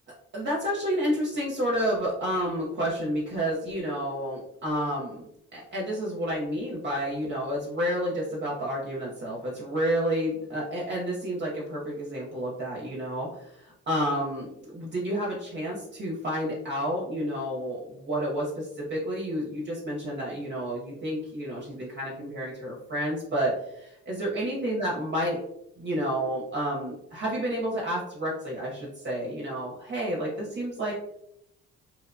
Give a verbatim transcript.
That's actually an interesting sort of um question because you know um a- and this is what I mean by you know it's rarely just about the argument itself. It's rarely uh, a- and this seems like a perfect example of that, you know. Um did you have a chance to find out, you know, what it was specifically? You you just mentioned that, you know, you think, you know, she's been kind of comparing to her friends, but is there anything that might you know, um, have you been able to ask directly, I should say, you know, "Hey, like, this seems like"